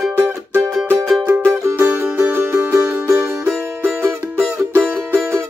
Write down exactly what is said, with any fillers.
(no speech)